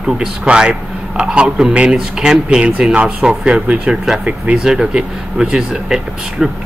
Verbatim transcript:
to describe uh, how to manage campaigns in our software Virtual Traffic Wizard, okay, which is absolute